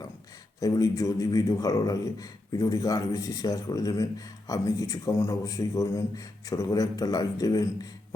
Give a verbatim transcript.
তাই বলি যদি ভিডিও ভালো লাগে ভিডিওটিকে আরও বেশি শেয়ার করে দেবেন। আপনি কিছু কমেন্ট অবশ্যই করবেন, ছোটো করে একটা লাইক দেবেন।